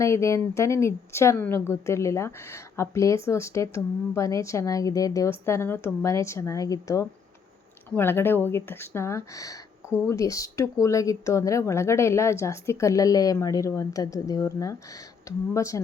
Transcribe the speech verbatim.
ಇದೆ ಅಂತಲೇ ನಿಜ ನನಗೆ ಗೊತ್ತಿರಲಿಲ್ಲ. ಆ ಪ್ಲೇಸು ಅಷ್ಟೇ ತುಂಬಾ ಚೆನ್ನಾಗಿದೆ, ದೇವಸ್ಥಾನವೂ ತುಂಬಾ ಚೆನ್ನಾಗಿತ್ತು. ಒಳಗಡೆ ಹೋಗಿದ ತಕ್ಷಣ ಕೂಲ್ ಎಷ್ಟು ಕೂಲಾಗಿತ್ತು ಅಂದರೆ, ಒಳಗಡೆ ಎಲ್ಲ ಜಾಸ್ತಿ ಕಲ್ಲಲ್ಲೇ ಮಾಡಿರುವಂಥದ್ದು ದೇವ್ರನ್ನ, ತುಂಬ ಚೆನ್ನಾಗಿ